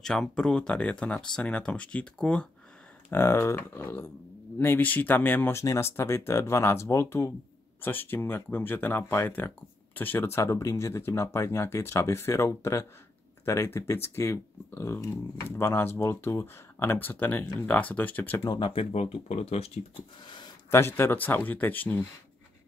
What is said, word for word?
jumperu, tady je to napsané na tom štítku. Nejvyšší tam je možné nastavit dvanáct voltů, což tím jakoby můžete napájet, jako, což je docela dobrý, můžete tím napájet nějaký třeba Wi-Fi router, který typicky dvanáct voltů, anebo se ten, dá se to ještě přepnout na pět voltů podle toho štítku. Takže to je docela užitečný.